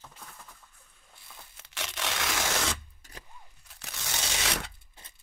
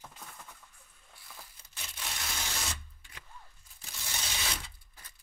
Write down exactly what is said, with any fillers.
(no speech)